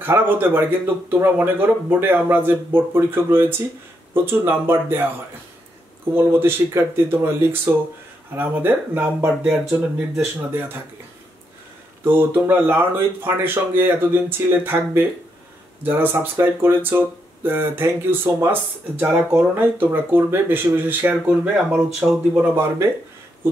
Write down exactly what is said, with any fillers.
খারাপ হতে পারে, কিন্তু তোমরা মনে করো বোর্ডে আমরা যে বোর্ড পরীক্ষক রয়েছি প্রচুর নাম্বার দেওয়া হয়, কোমলমতি শিক্ষার্থী তোমরা লিখছো আর আমাদের নাম্বার দেওয়ার জন্য নির্দেশনা দেওয়া থাকে। তো তোমরা লার্ন উইথ ফানের সঙ্গে এতদিন ছিলে থাকবে, যারা সাবস্ক্রাইব করেছো থ্যাংক ইউ সো মাচ, যারা করো নাই তোমরা করবে, বেশি বেশি শেয়ার করবে, আমার উৎসাহ উদ্দীপনা বাড়বে।